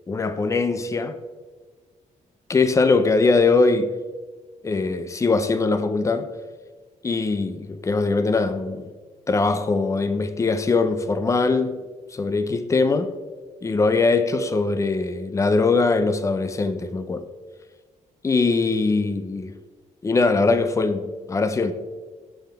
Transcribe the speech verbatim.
una ponencia. Que es algo que a día de hoy eh, sigo haciendo en la facultad y que es básicamente nada, un trabajo de investigación formal sobre X tema y lo había hecho sobre la droga en los adolescentes, me acuerdo. Y, y nada, la verdad que fue el, habrá sido el